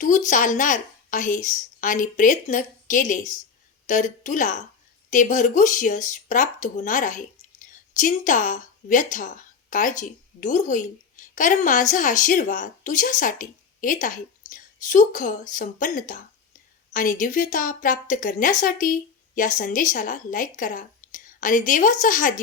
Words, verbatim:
तू चालणार आहेस आणि प्रयत्न केलेस तर तुला ते भरघोस यश प्राप्त होणार आहे. चिंता, व्यथा, काळजी दूर होईल, कारण माझा आशीर्वाद तुझ्यासाठी येत आहे. सुख, संपन्नता आणि दिव्यता प्राप्त करण्यासाठी या संदेशाला लाईक करा आणि देवाचा हा